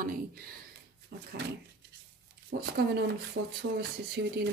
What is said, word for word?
money. Okay. What's going on for Tauruses who are dealing